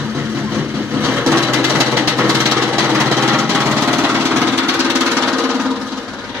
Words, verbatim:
(no speech)